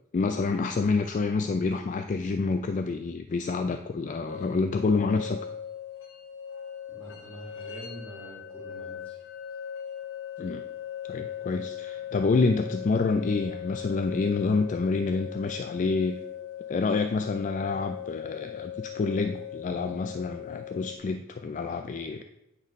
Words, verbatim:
مثلا احسن منك شويه، مثلا بيروح معاك الجيم وكده بي... بيساعدك، ولا ولا انت كله مع نفسك؟ لا انا حاليا ب- كله مع نفسي. مم. طيب كويس. طب قول لي انت بتتمرن ايه؟ يعني مثلا ايه نظام التمرين اللي انت ماشي عليه؟ إيه رأيك مثلا ان انا العب بوش بول ليج، ولا العب مثلا برو سبليت، ولا العب ايه؟